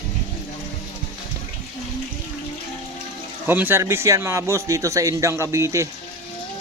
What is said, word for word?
Home service yan mga boss dito sa Indang, Cavite.